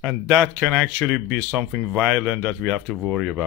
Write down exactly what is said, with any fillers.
And that can actually be something violent that we have to worry about.